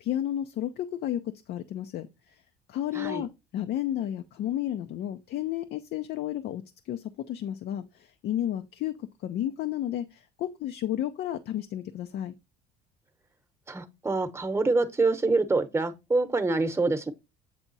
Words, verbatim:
ピアノのソロ曲がよく使われてます。香りはい。はラベンダーやカモミールなどの天然エッセンシャルオイルが落ち着きをサポートしますが、犬は嗅覚が敏感なので、ごく少量から試してみてください。そっか、香りが強すぎると逆効果になりそうです。